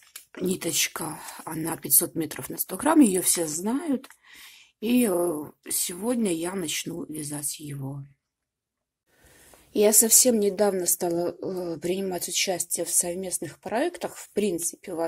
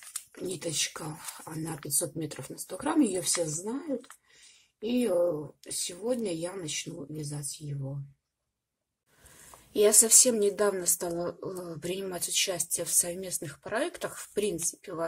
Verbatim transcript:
ниточка, она пятьсот метров на сто грамм, ее все знают. И сегодня я начну вязать его. Я совсем недавно стала принимать участие в совместных проектах, в принципе,